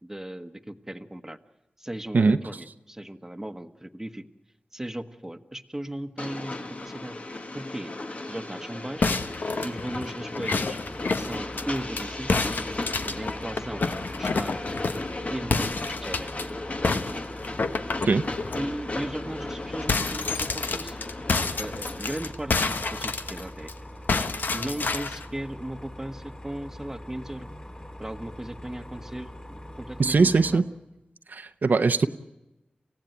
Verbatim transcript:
de, daquilo que querem comprar. Seja um Uhum. eletrónico, seja um telemóvel, um frigorífico, seja o que for. As pessoas não têm capacidade. Porquê? Os ordenados são baixos, os valores das coisas são ultra, a inflação está Sim. e, e os ordenados das pessoas não têm capacidade. A grande parte da população portuguesa até não tem sequer uma poupança com, sei lá, quinhentos euros para alguma coisa que venha a acontecer completamente Sim, sim, sim. inesperado. Epá, és tu